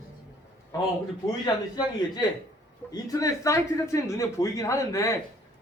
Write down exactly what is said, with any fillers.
어, 근데 보이지 않는 시장이겠지? 인터넷 사이트 자체는 눈에 보이긴 하는데